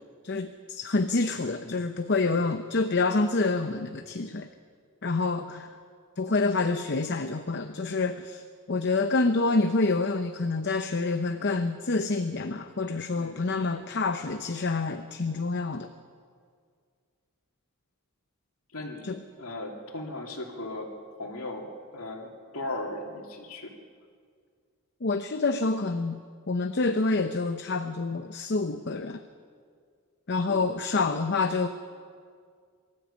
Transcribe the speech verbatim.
就是很基础的，就是不会游泳，就比较像自由泳的那个踢腿。然后不会的话就学一下也就会了。就是我觉得更多你会游泳，你可能在水里会更自信一点嘛，或者说不那么怕水，其实还挺重要的。那你就呃，通常是和朋友呃多少人一起去？我去的时候，可能我们最多也就差不多四五个人，然后少的话就